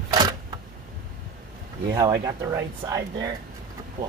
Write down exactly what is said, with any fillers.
See how I got the right side there? Whoa.